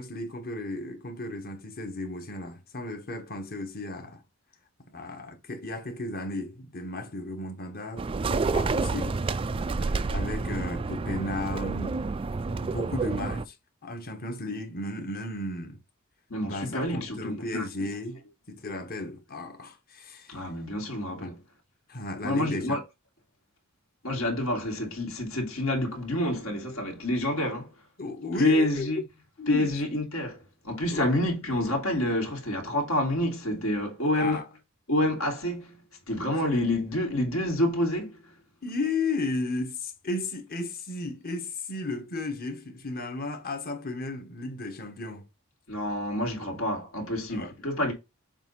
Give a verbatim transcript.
Lee qu'on peut, qu'on peut ressentir ces émotions-là. Ça me fait penser aussi à, à, il y a quelques années, des matchs de remontada avec euh, Tottenham, beaucoup de matchs en Champions League, même, même, même en Barça Super League surtout. P S G, tu te rappelles? Ah, ah mais bien sûr, je me rappelle. Ah, la moi, Ligue moi, moi j'ai hâte de voir cette, cette, cette finale de Coupe du Monde cette année, ça, ça va être légendaire. Hein. Oui. P S G, P S G Inter. En plus, c'est à Munich, puis on se rappelle, je crois que c'était il y a trente ans à Munich, c'était euh, O M, ah. O M A C, c'était vraiment les, les, deux, les deux opposés. Yes. Et si, et si, et si le P S G finalement a sa première Ligue des Champions? Non, moi j'y crois pas, impossible. Ouais. Ils peuvent pas